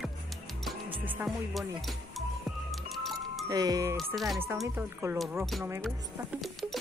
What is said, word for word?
Este está muy bonito. Eh, este también está bonito, el color rojo no me gusta.